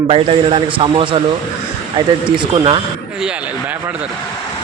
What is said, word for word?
బయట తినడానికి సమోసాలు అయితే తీసుకున్నా. భయపడతారు.